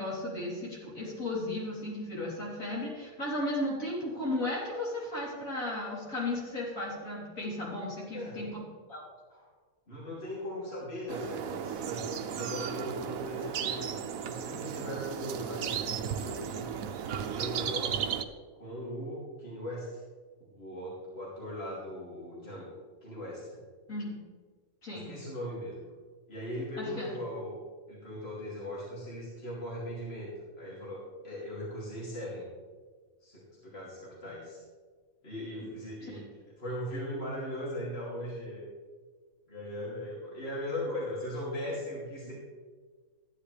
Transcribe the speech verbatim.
negócio desse, tipo, explosivo, assim, que virou essa febre, mas ao mesmo tempo, como é que você faz para os caminhos que você faz para pensar, bom, isso aqui é. tem potencial? Não, não tem como saber, né? Com o Kanye West, o, o ator lá do Django, Kanye West. Uhum. Sim. Esqueci o nome mesmo. E aí ele perguntou ao, ele perguntou ao Denzel Washington se eles tinham algum arrependimento. Aí ele falou, é, eu recusei Seven, Os Pecados Capitais. E, e, e foi um filme maravilhoso ainda hoje, ganhando. E é a mesma coisa, se eu soubesse o que